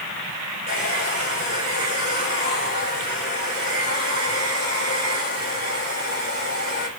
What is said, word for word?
(no speech)